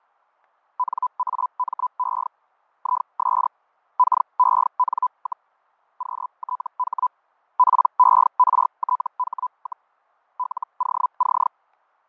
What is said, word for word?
(no speech)